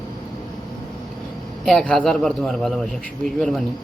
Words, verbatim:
এক হাজার বার তোমার ভালোবাসা, একশো বিশ বার মানে